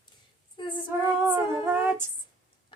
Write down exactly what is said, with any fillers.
So this is where all the lights.